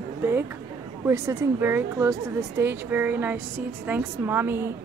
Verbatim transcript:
big. We're sitting very close to the stage, very nice seats. Thanks, Mommy.